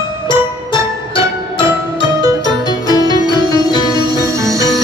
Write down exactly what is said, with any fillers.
(no speech)